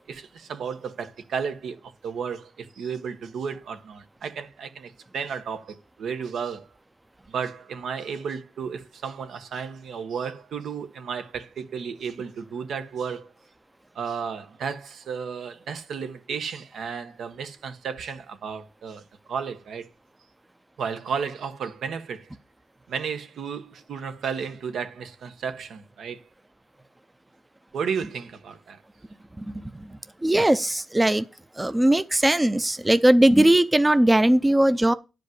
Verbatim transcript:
If it's about the practicality of the work, if you're able to do it or not, i can i can explain a topic very well. But am I able to, if someone assign me a work to do, am I practically able to do that work? Uh, that's uh, that's the limitation and the misconception about the, the college, right? While college offered benefits, many stu- students fell into that misconception, right? What do you think about that? Yes, like uh, makes sense. Like a degree cannot guarantee you a job.